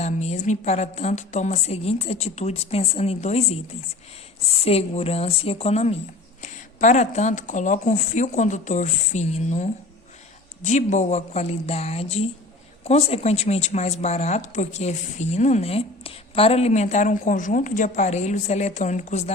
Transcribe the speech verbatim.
da mesma e, para tanto, toma as seguintes atitudes pensando em dois itens: segurança e economia. Para tanto, coloca um fio condutor fino, de boa qualidade, consequentemente mais barato, porque é fino, né? Para alimentar um conjunto de aparelhos eletrônicos da